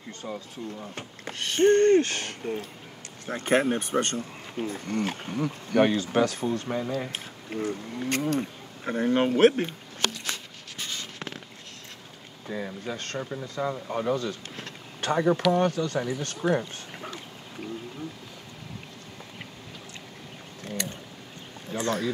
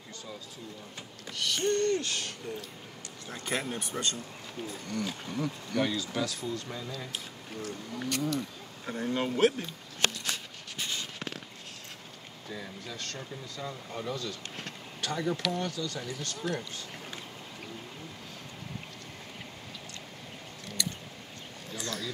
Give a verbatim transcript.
Sauce too, huh? Sheesh. Okay. It's that catnip special. Mm. Mm-hmm. Y'all use Best Foods mayonnaise? Mm-hmm. That ain't no whippy. Damn, is that shrimp in the salad? Oh, those are tiger prawns. Those ain't even shrimps. Mm-hmm. Damn. Y'all gonna eat